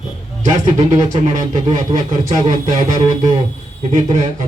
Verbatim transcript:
ಜಾಸ್ತಿ ದುಂದು ವೆಚ್ಚ ಮಾಡುವಂಥದ್ದು ಅಥವಾ ಖರ್ಚಾಗುವಂಥ ಯಾವ್ದಾದ್ರು ಒಂದು ಇದಿದ್ರೆ